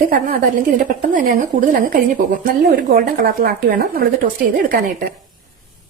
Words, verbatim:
കാരണം അതല്ലെങ്കിൽ ഇതിന്റെ പെട്ടെന്ന് തന്നെ അങ്ങ് കൂടുതൽ അങ്ങ് കരിഞ്ഞു പോകും. നല്ല ഒരു ഗോൾഡൻ കളറിലാക്കി വേണം നമ്മളിത് ടോസ്റ്റ് ചെയ്ത് എടുക്കാനായിട്ട്.